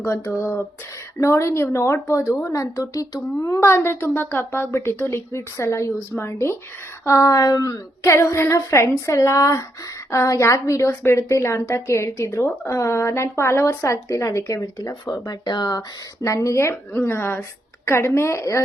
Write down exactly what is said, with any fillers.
ಗಂತೂ ನೋಡಿ ನೀವು ನೋಡ್ಬೋದು ನನ್ನ ತುಟಿ ತುಂಬ ಅಂದರೆ ತುಂಬ ಕಪ್ಪಾಗ್ಬಿಟ್ಟಿತ್ತು ಲಿಕ್ವಿಡ್ಸ್ ಎಲ್ಲ ಯೂಸ್ ಮಾಡಿ. ಕೆಲವರೆಲ್ಲ ಫ್ರೆಂಡ್ಸ್ ಎಲ್ಲ ಯಾಕೆ ವೀಡಿಯೋಸ್ ಬಿಡ್ತಿಲ್ಲ ಅಂತ ಕೇಳ್ತಿದ್ರು. ನನ್ನ ಫಾಲೋವರ್ಸ್ ಆಗ್ತಿಲ್ಲ ಅದಕ್ಕೆ ಬಿಡ್ತಿಲ್ಲ. ಬಟ್ ನನಗೆ ಕಡಿಮೆ